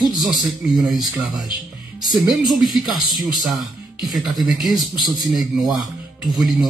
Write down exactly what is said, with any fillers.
toutes en cinq millions dans l'esclavage. C'est même zombification ça qui fait quatre-vingt-quinze pour cent de nègres noirs trouver